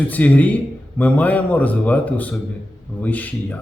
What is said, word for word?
У цій грі ми маємо розвивати у собі вищий я.